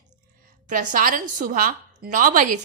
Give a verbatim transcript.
प्रसारण सुबह नौ बजे